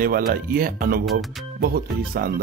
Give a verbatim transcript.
वाला यह अनुभव बहुत ही शानदार